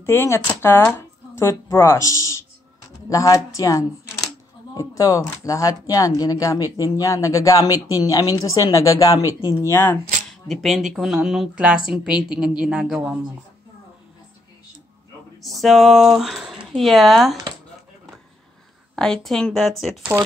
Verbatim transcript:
ting at saka toothbrush. Lahat yan. Ito, lahat yan. Ginagamit din yan. Nagagamit din. I mean to say, nagagamit din yan. Depende kung anong klaseng painting ang ginagawa mo. So, yeah. I think that's it for